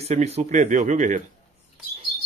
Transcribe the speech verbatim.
Você me surpreendeu, viu, guerreiro?